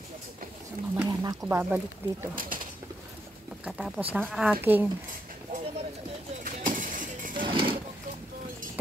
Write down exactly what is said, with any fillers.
So mamaya na ako babalik dito pagkatapos ng aking